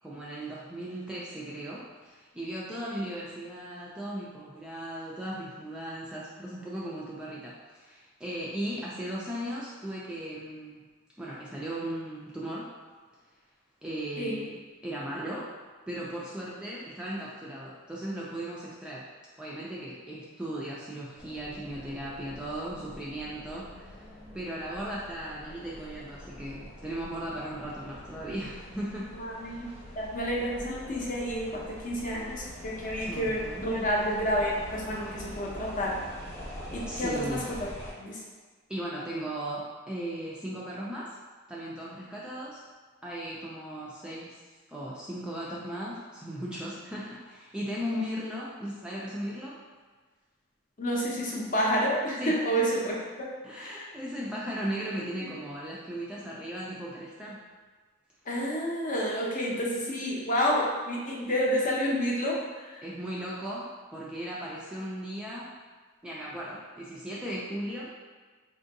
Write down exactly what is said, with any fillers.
como en el dos mil trece, creo, y vio toda mi universidad, todo mi posgrado, todas mis mudanzas, pues un poco como tu perrita. Eh, y hace dos años tuve que, mm, bueno, me salió un tumor, Sí, eh, era malo, pero por suerte estaba encapsulado, entonces lo pudimos extraer. Obviamente que estudio, cirugía, quimioterapia, todo, un sufrimiento, pero la gorda está nanita y coleando, así que tenemos gorda para un rato más todavía. ay, me alegra esa noticia y aparte quince años, creo que bien Sí. que no era algo grave, pues bueno, que se puede tratar. ¿Y qué otras Sí. mascotas tienes? Y bueno, tengo eh, cinco perros más, también todos rescatados. Hay como seis o cinco gatos más, son muchos. Y tengo un mirlo, ¿no sabes lo que es un mirlo? No sé si es un pájaro Sí, o es otra cosa. es el pájaro negro que tiene como las plumitas arriba, tipo cresta. Ah, ok, entonces sí, wow, ¿y y de dónde salió el mirlo? Es muy loco porque él apareció un día, ya me acuerdo, diecisiete de julio.